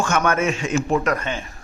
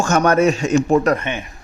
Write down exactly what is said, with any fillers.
हमारे इंपोर्टर हैं